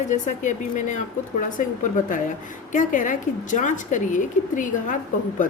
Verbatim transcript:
जैसा कि अभी मैंने आपको थोड़ा सा ऊपर बताया। क्या कह रहा है कि जांच करिए कि त्रिघात बहुपद